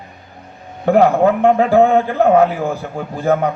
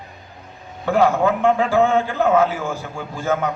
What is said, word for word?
બધા હવનમાં બેઠા હોય કેટલા વાલીઓ હશે, કોઈ પૂજામાં